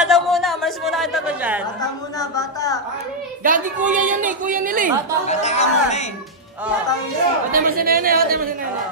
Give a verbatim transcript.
Bata muna, mars muna kita to dyan. Bata muna, bata. Gagi kuya yun eh, kuya nila eh. Bata ka muna eh. Bata mo si Nene, bata mo si Nene.